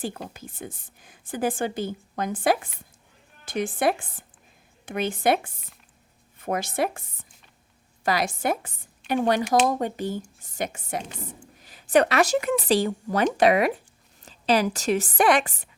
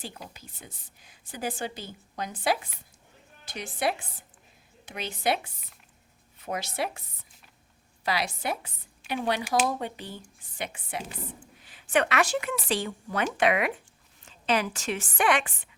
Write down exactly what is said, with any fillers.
sequel pieces. So this would be one six, two six, three six, four six, five six, and one whole would be six six. So as you can see, one third and two six